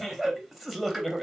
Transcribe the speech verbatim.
Just looking around.